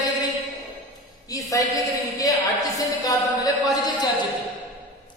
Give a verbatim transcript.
ಈ cyclic ರಿಂಗ್ಗೆ adjacent carbon ಮೇಲೆ positive charge ಇದೆ.